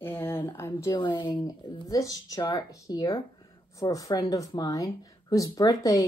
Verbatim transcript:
and I'm doing this chart here for a friend of mine whose birthday